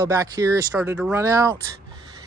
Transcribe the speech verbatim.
Back here started to run out.